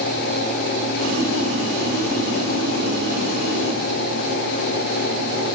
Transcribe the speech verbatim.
(no speech)